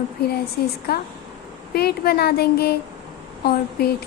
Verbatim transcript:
और फिर ऐसे इसका पेट बना देंगे और पेट